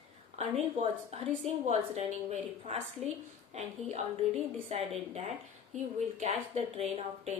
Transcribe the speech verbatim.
Anil was, Hari Singh was running very fastly, and he already decided that he will catch the train of ten